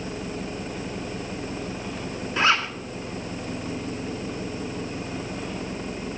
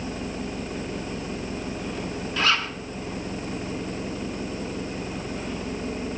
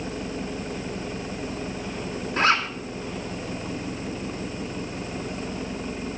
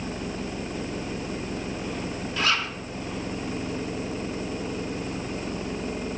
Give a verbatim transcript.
(no speech)